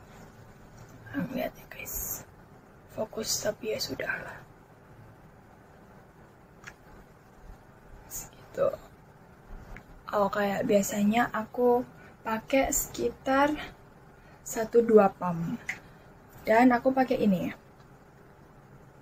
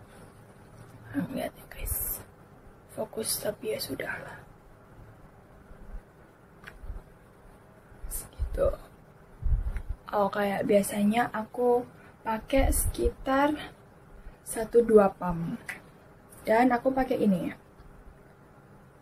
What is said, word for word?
Nah, lihat ya guys, fokus tapi ya sudahlah. Segitu. Oh, kayak biasanya aku pakai sekitar satu dua pump. Dan aku pakai ini ya.